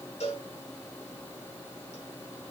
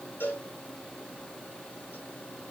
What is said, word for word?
(no speech)